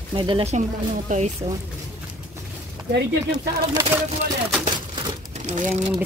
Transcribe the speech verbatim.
May dala siyang puno, toys, oh. Dari dia jam sa Arab na pera ko wala. Oh, yan yung